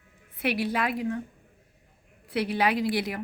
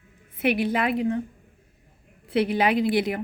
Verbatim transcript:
Sevgililer günü. Sevgililer günü geliyor.